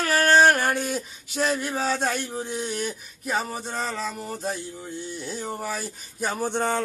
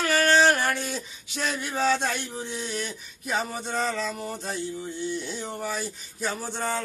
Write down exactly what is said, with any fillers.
সে বিবাদ আইবরে কিয়ামত আলামত আইবরে ও ভাই কিয়ামত